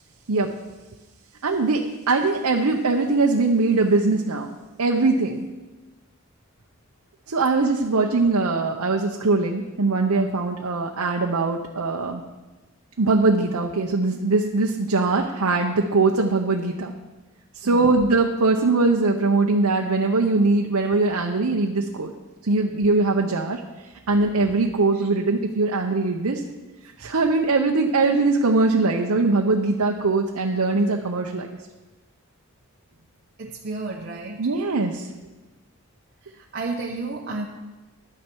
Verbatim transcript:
Yep. And they, I think every everything has been made a business now. Everything. So I was just watching. Uh, I was just scrolling, and one day I found an ad about uh, Bhagavad Gita. Okay, so this this this jar had the quotes of Bhagavad Gita. So the person was uh, promoting that whenever you need, whenever you're angry, read this quote. So you you have a jar, and then every quote will be written. If you're angry, read this. So I mean, everything everything is commercialized. I mean, Bhagavad Gita quotes and learnings are commercialized. It's weird, right? Yes. I'll tell you, I'm